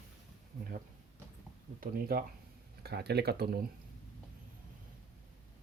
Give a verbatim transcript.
นะครับตัวนี้ก็ขาจะเล็กกว่าตัวนู้น